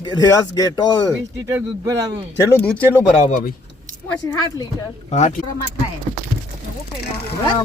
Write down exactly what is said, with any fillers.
દસ ગેટો વીસ લીટર દૂધ ભરાવું. કેટલું દૂધ કેટલું ભરાવો ભાભી? પાંચ લીટર. પાંચ લીટર